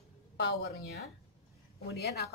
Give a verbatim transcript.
powernya, kemudian akan